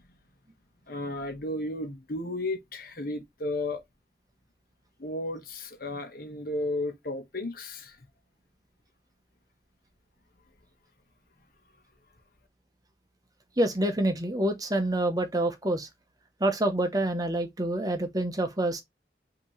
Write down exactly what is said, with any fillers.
Uh, do you do it with uh, oats uh, in the toppings? Yes, definitely. Oats and uh, butter, of course. Lots of butter, and I like to add a pinch of uh,